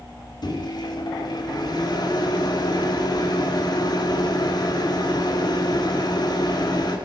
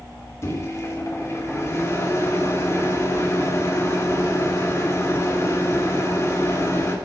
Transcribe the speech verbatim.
(no speech)